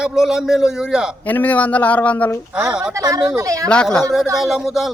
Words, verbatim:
ఎనిమిది వందలు ఆరు వందలు బ్లాక్ లో